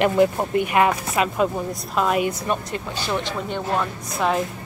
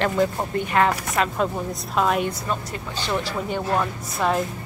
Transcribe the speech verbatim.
then we'll probably have San Pablo Pies. Not too much sure which one you'll want, so